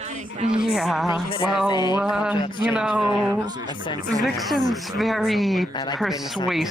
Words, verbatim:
Yeah, well, uh, you know, Vixen's very persuasive.